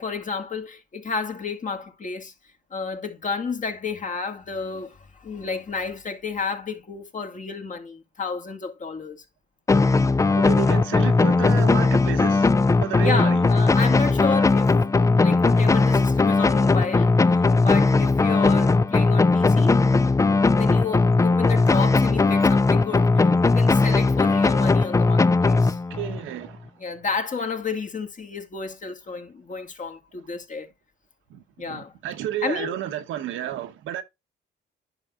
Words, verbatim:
For example, it has a great marketplace. Uh, the guns that they have, the mm, like knives that they have, they go for real money, thousands of dollars. You can sell it on the marketplaces for the real Yeah, money. uh, I'm not sure if like whatever the system is on mobile, but if you're playing on P C, when you op- open the drops and you get something good, you can sell it for real money on the marketplace. Okay. Yeah, that's one of the reasons C S G O is still going going strong to this day. Yeah, I Actually, I don't mean, know that one. Yeah, but I,